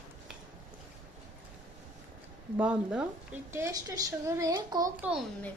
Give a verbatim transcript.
బాగుందా? ఈ taste sugar cocoa ఉంది.